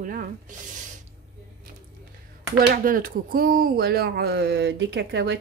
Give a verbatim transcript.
Voilà. Ou alors de notre coco, ou alors euh, des cacahuètes